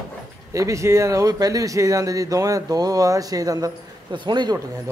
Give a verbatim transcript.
ये भी छे दंद, वो भी पहले भी छे दंद जी, दोवें दो आ छे दंद, तो सोहनी झोटियां।